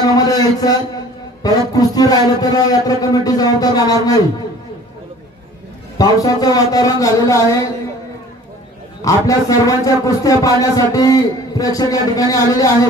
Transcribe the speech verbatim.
यायचं परत कुस्ती राहिलं तर यात्रा कमिटी जबाबदार राहणार नाही। पावसाचं वातावरण झालेलं आहे, आपल्या सर्वांच्या कुस्त्या पाहण्यासाठी प्रेक्षक या ठिकाणी आलेले आहेत।